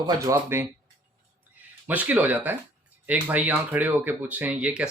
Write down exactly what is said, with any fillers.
का जवाब दें, मुश्किल हो जाता है। एक भाई यहाँ खड़े होकर पूछें ये कैसे